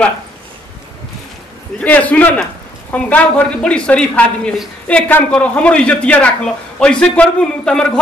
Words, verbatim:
ए सुनो ना, हम गांव घर के बड़ी शरीफ आदमी है, एक काम करो, हमारो इज्जतिया रख लो, ऐसे करबू न तो हमारे